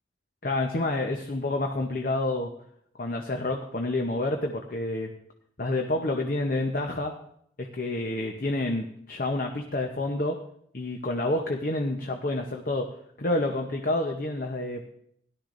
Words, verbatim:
Cada encima es un poco más complicado cuando haces rock ponerle moverte porque las de pop lo que tienen de ventaja es que tienen ya una pista de fondo y con la voz que tienen ya pueden hacer todo. Creo que lo complicado que tienen las de